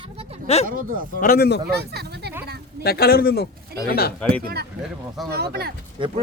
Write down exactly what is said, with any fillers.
നിന്നോ തക്കാളി നിന്നോ എപ്പോഴും